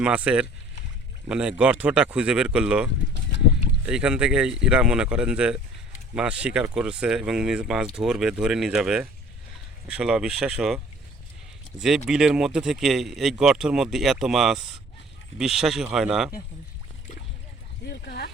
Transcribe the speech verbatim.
মাছের মানে গর্তটা খুঁজে বের করলো। এইখান থেকে এরা মনে করেন যে মাছ শিকার করছে এবং মাছ ধরবে, ধরে নিয়ে যাবে। আসলে অবিশ্বাস্য যে বিলের মধ্যে থেকে এই গর্তের মধ্যে এত মাছ, বিশ্বাসই হয় না।